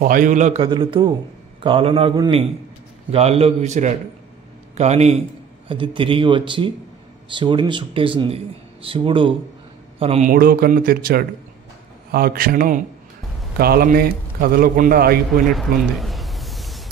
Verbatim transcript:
వాయువులా కదులుతూ కాలనాగుణ్ణి గాల్లోకి విసిరాడు. కానీ అది తిరిగి వచ్చి శివుడిని చుట్టేసింది. శివుడు తన మూడో కన్ను తెరిచాడు. ఆ క్షణం కాలమే కదలకుండా ఆగిపోయినట్లుంది.